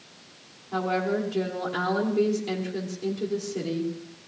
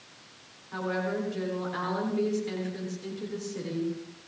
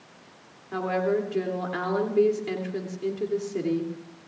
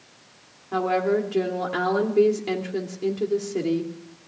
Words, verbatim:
However, General Allenby's entrance into the city